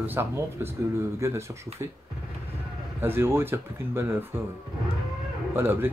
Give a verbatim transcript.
Ça remonte parce que le gun a surchauffé. À zéro, il tire plus qu'une balle à la fois. Ouais. Voilà, Black